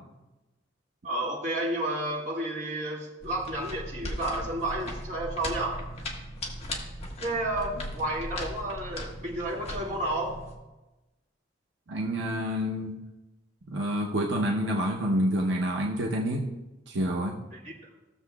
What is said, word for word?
Ờ, ok anh, nhưng mà có gì thì lát nhắn địa chỉ với cả sân bãi cho em sau nha. Thế uh, ngoài đá bóng uh, bình thường anh có chơi môn nào không? Anh uh, uh, cuối tuần anh đi đá bóng, còn bình thường ngày nào anh chơi tennis chiều ấy. Tennis